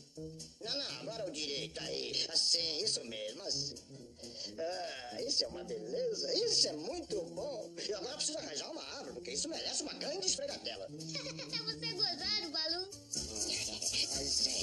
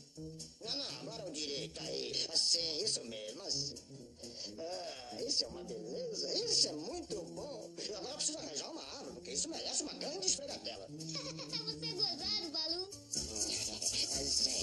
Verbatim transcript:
Não, não, agora o direito aí. Assim, isso mesmo, assim. Ah, isso é uma beleza. Isso é muito bom. Eu agora preciso arranjar uma árvore, porque isso merece uma grande esfregadela. Você gozaram, Baloo? Assim.